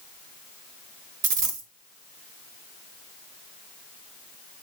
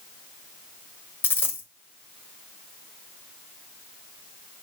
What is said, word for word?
(no speech)